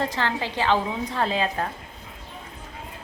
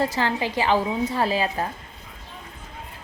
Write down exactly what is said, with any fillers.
छानपैकी आवरून झालं आहे आता.